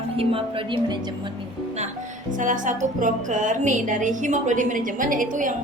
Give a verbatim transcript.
Hima Prodi Manajemen nih. Nah, salah satu proker nih dari Hima Prodi Manajemen yaitu yang